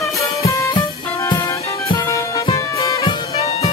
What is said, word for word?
(no speech)